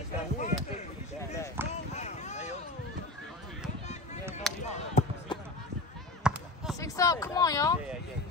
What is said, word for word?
Six up, come on, y'all.